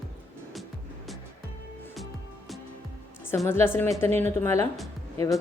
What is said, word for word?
समजलं असेल मैत्रिणींनो तुम्हाला. हे बघा